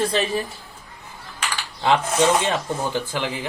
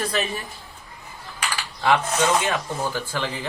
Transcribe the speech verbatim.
Size है, आप करोगे आपको बहुत अच्छा लगेगा।